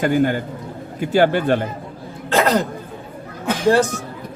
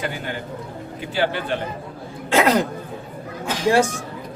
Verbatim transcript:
देणार आहेत. किती अभ्यास झाला आहे? अभ्यास